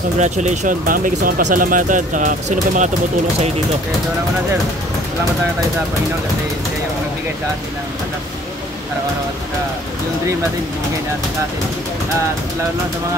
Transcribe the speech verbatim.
Congratulations. Baka may gusto kang pasalamatan. Tsaka sino pa mga tumutulong sa'yo dito? Okay, so lang muna sir. Salamat na tayo sa Panginoon kasi siya yung nagbigay sa atin ng atas araw-araw at uh, yung dream natin bigay na sa atin. At lalo na sa mga